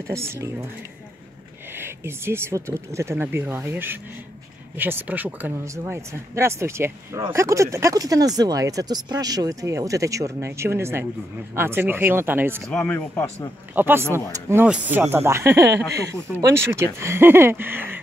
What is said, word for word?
Это слива. И здесь вот, вот, вот это набираешь. Я сейчас спрошу, как оно называется. Здравствуйте. Здравствуйте. Как, вот это, как вот это называется? То спрашивают, я, вот это черное. Чего не знаю? Буду, не а, это Михаил Натанович. С вами опасно. Опасно? Ну все тогда. А то потом... Он шутит.